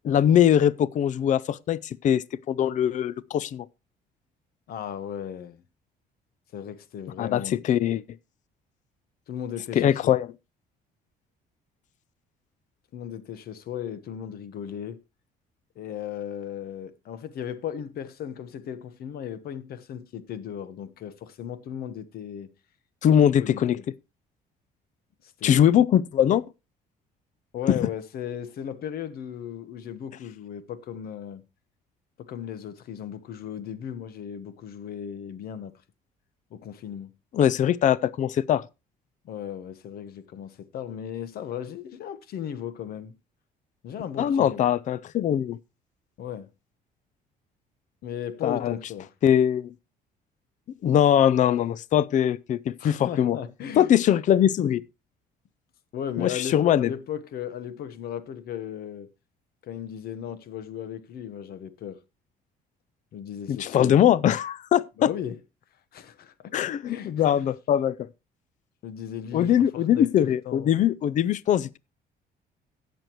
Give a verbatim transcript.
La meilleure époque où on jouait à Fortnite, c'était c'était pendant le, le confinement. Ah ouais, c'est vrai que c'était Ah, là, vraiment. c'était Tout le monde était c'était chez soi. incroyable. Tout le monde était chez soi et tout le monde rigolait. Et euh, en fait, il n'y avait pas une personne, comme c'était le confinement, il n'y avait pas une personne qui était dehors. Donc euh, forcément, tout le monde était, Tout le était monde était connecté. connecté. Tu C'était... jouais beaucoup, toi, non? Ouais, ouais, c'est, c'est la période où, où j'ai beaucoup joué, pas comme, euh, pas comme les autres. Ils ont beaucoup joué au début, moi j'ai beaucoup joué bien après, au confinement. Ouais, c'est vrai que t'as, t'as commencé tard. Ouais, ouais, c'est vrai que j'ai commencé tard, mais ça va, j'ai j'ai un petit niveau quand même. J'ai un bon Ah petit non, niveau. t'as, t'as un très bon niveau. Ouais, mais pas autant T'as- que tu toi. t'es- Non, non, non, non, c'est toi, t'es, t'es, t'es plus fort que moi. Toi, t'es sur clavier souris. Ouais, mais Moi, je à suis sur l'époque, à manette. l'époque, euh, à l'époque, je me rappelle que quand il me disait non, tu vas jouer avec lui, moi j'avais peur. Je me disais c'est Tu parles de sûr. moi? Bah oui, Non, non, pas d'accord. je me disais lui, Au il joue à début, au début, Fortnite c'est tout le vrai. Au temps. début, au début, je pense,